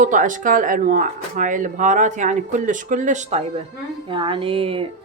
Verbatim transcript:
اشكال انواع. هاي البهارات يعني كلش كلش طيبة، يعني